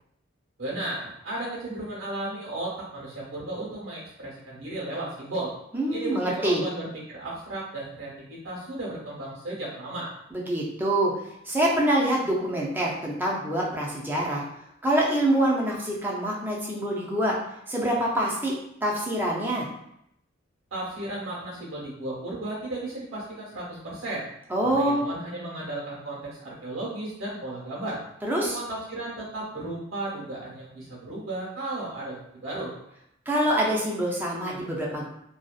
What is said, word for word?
Benar, ada kecenderungan alami otak manusia purba untuk mengekspresikan diri lewat simbol. Ini Hmm, bukti mengerti. kemampuan berpikir abstrak dan kreativitas sudah berkembang sejak lama. Begitu. Saya pernah lihat dokumenter tentang gua prasejarah. Kalau ilmuwan menafsirkan makna simbol di gua, seberapa pasti tafsirannya? Tafsiran makna simbol di gua purba tidak bisa dipastikan seratus persen, karena ilmuwan Oh, hanya mengandalkan konteks arkeologis dan pola gambar. Semua terus tafsiran tetap berupa dugaan yang bisa berubah kalau ada bukti baru. kalau ada simbol sama di beberapa